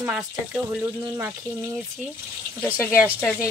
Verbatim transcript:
মাছটাকে হলুদ নুন মাখিয়ে নিয়েছি, গ্যাসটা